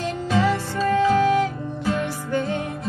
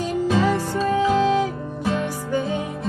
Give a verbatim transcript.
in a stranger's bed.